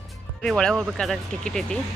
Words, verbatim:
ಒಳಗೆ ಹೋಗ್ಬೇಕಾದಾಗ ಟಿಕೆಟ್ ಐತಿ.